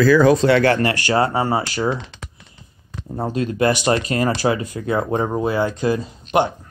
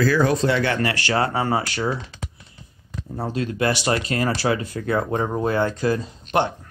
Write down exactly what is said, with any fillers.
Here, hopefully I got in that shot, I'm not sure. And I'll do the best I can. I tried to figure out whatever way I could. But